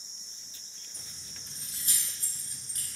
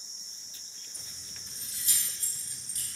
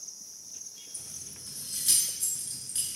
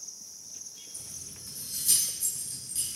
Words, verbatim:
(no speech)